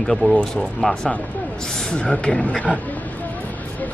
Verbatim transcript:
格不啰嗦，马上试喝给你们看。